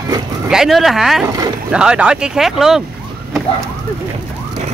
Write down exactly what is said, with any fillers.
Gãy nữa rồi hả? Rồi đổi cây khác luôn.